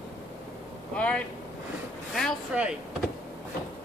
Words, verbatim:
All right, now straight.